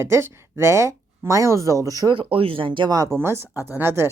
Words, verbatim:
ve mayozla oluşur. O yüzden cevabımız Adana'dır.